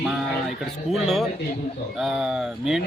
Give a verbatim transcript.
మా ఇక్కడ స్కూల్లో మెయిన్